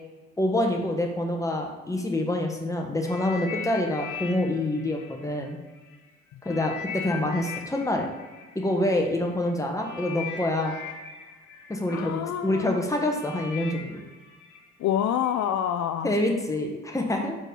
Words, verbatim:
오 번이고 내 번호가 이십일 번이었으면 내 전화번호 끝자리가 공오이일이었거든. 그래서 내가 그때 그냥 말했어. 첫날에. 이거 왜 이런 번호인지 알아? 이거 너 거야. 그래서 우리 결국 우리 결국 사귀었어. 한 일 년 정도. 와. 재밌지?